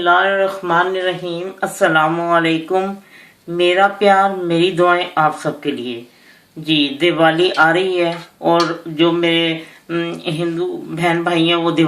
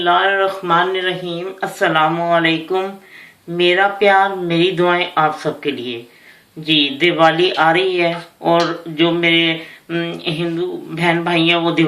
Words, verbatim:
बिस्मिल्लाहिर्रहमानिर्रहीम। अस्सलामुअलैकुम। मेरा प्यार मेरी दुआएं आप सबके लिए। जी दिवाली आ रही है और जो मेरे हिंदू बहन भाई हैं वो